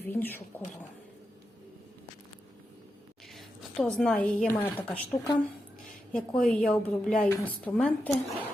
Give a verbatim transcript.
в іншу козу. Хто знає, є моя така штука, якою я обробляю інструменти.